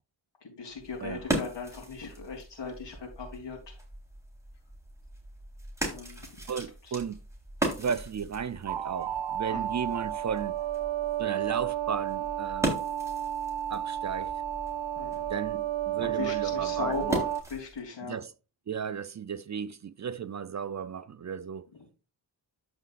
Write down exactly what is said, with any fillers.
Gewisse Geräte ja. werden einfach nicht rechtzeitig repariert. Und, und weißt du, die Reinheit auch. Wenn jemand von so einer Laufbahn äh, absteigt, dann würde man doch erwarten, Richtig, ja. dass, ja, dass sie deswegen die Griffe mal sauber machen oder so.